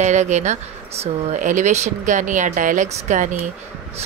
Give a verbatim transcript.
dialogue అయినా so elevation కానీ ఆ డైలాగ్స్ కానీ